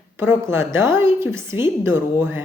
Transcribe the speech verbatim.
прокладають в світ дороги.